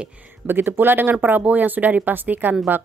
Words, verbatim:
Begitu pula dengan Prabowo yang sudah dipastikan bakal